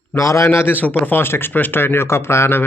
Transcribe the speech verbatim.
నారాయణాది super fast express train యొక్క ప్రయాణ